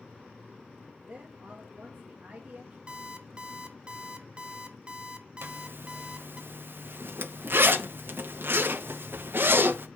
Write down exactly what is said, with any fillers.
Then, all at once, the idea...